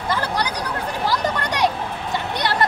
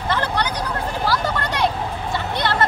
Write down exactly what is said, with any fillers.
তাহলে college university বন্ধ করে দেয়, চাকরি আমরা